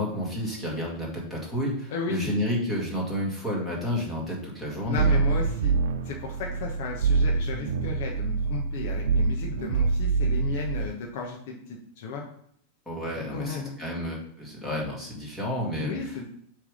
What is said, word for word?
Mon fils qui regarde La Patte Patrouille, ah oui. Le générique, je l'entends une fois le matin, je l'ai en tête toute la journée. Non mais moi aussi, c'est pour ça que ça c'est un sujet, je risquerais de me tromper avec les musiques de mon fils et les miennes de quand j'étais petite, tu vois. Oh ouais, non mais c'est quand même, ouais, non, c'est différent, mais... Oui,